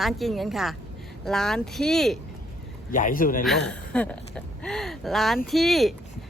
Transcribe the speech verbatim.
ร้านกินกันค่ะร้านที่ใหญ่สุดในโลกร้านที่